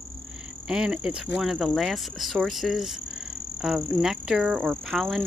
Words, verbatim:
and it's one of the last sources of nectar or pollen